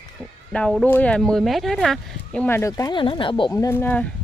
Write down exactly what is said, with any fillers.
đầu đuôi là mười mét hết ha. Nhưng mà được cái là nó nở bụng nên